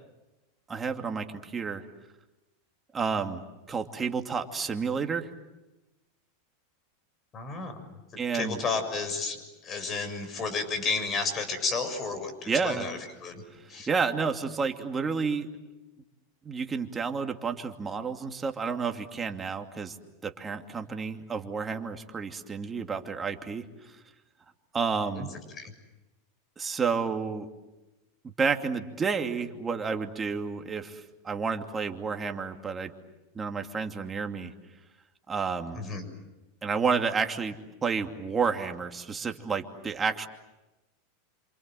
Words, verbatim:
I have it on my computer, um, called Tabletop Simulator. Ah, For And tabletop as as in for the the gaming aspect itself, or what explain yeah, that if you would? yeah, no, so it's like literally you can download a bunch of models and stuff. I don't know if you can now because the parent company of Warhammer is pretty stingy about their I P. Um, Interesting. so back in the day, what I would do if I wanted to play Warhammer, but I none of my friends were near me, um, Mhm. and I wanted to actually play Warhammer specific, like the actual